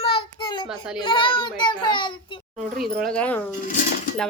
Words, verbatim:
ಮಸಾಲೆ ಎಲ್ಲ ರೆಡಿ ಮಾಡಿ ನೋಡ್ರಿ. ಇದ್ರೊಳಗ ಲವ